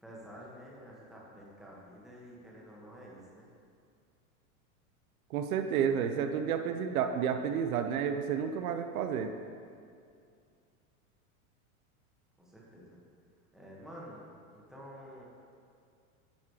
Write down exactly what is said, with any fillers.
Apesar de, né, a gente tá à frente com a vida e querendo ou não é isso, né? Com certeza, isso é tudo de aprendizado, de aprendizado, né? E você nunca mais vai fazer. Com certeza. É, mano, então